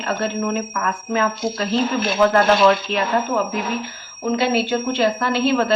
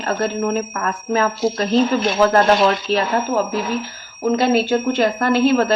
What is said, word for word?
अगर इन्होंने पास्ट में आपको कहीं पे बहुत ज़्यादा हर्ट किया था तो अभी भी उनका नेचर कुछ ऐसा नहीं बदल